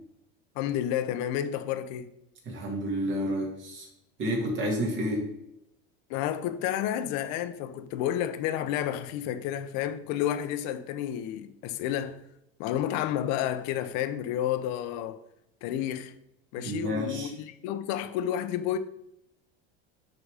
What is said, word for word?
الحمد لله تمام، انت اخبارك ايه؟ الحمد لله يا ريس. ايه كنت عايزني في ايه؟ انا كنت انا قاعد زهقان، فكنت بقول لك نلعب لعبه خفيفه كده، فاهم؟ كل واحد يسال التاني اسئله، معلومات عامه بقى كده، فاهم؟ رياضه، تاريخ، ماشي، ماشي. واللي يجاوب صح كل واحد ليه بوينت.